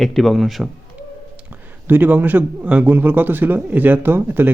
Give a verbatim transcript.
একটি ভগ্নাংশ। দুইটি ভগ্নাংশ গুণফল কত ছিল? এই যে এত এত